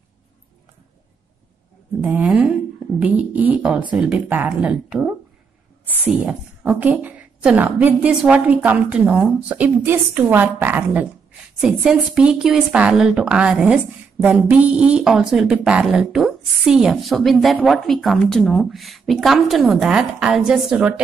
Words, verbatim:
Then B E also will be parallel to C F. Okay. So now with this what we come to know, so if these two are parallel, see, since P Q is parallel to R S, then B E also will be parallel to C F. So with that what we come to know, we come to know that I'll just rotate